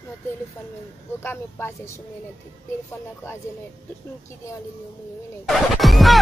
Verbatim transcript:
Mon téléphone même, vous pouvez me passer sur mes lettres. Téléphone n'a croisé, mais tout le monde qui est en ligne,